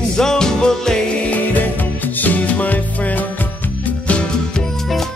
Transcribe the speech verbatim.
Of a lady, she's my friend.